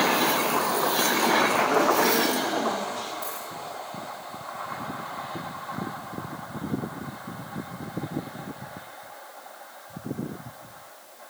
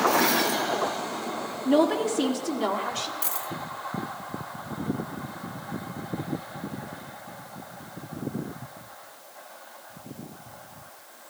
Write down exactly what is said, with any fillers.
Node seems to launch.